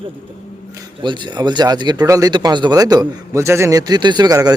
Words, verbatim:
বলছি বলছি আজকে টোটাল দিই তো পাঁচ দফা, তাই তো? বলছি আজকে নেতৃত্ব হিসেবে কারা কারা